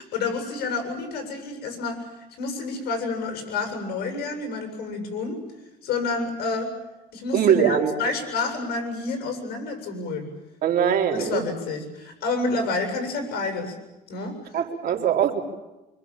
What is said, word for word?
Und da musste ich an der Uni tatsächlich erstmal, ich musste nicht quasi eine neue Sprache neu lernen, wie meine Kommilitonen, sondern äh, ich musste Umlernen. zwei Sprachen in meinem Gehirn auseinanderzuholen. Oh nein. Das war witzig. Aber mittlerweile kann ich halt beides. Ne? Also auch.